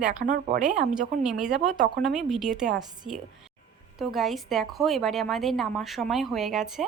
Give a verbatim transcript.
দেখানোর পরে আমি যখন নেমে যাব তখন আমি ভিডিওতে আসছি। তো গাইস দেখো এবারে আমাদের নামার সময় হয়ে গেছে।